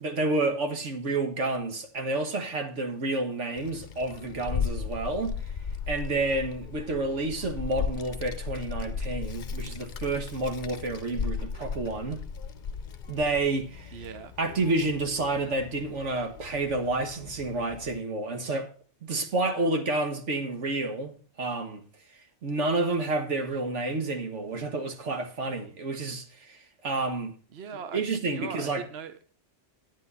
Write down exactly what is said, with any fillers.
that they were obviously real guns, and they also had the real names of the guns as well. And then with the release of Modern Warfare twenty nineteen, which is the first Modern Warfare reboot, the proper one, they yeah. Activision decided they didn't want to pay the licensing rights anymore, and so despite all the guns being real, um, none of them have their real names anymore, which I thought was quite funny. Which is um, yeah, interesting I, because know, like know...